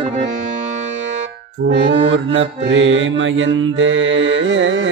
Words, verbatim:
पूर्ण प्रेमयन्दे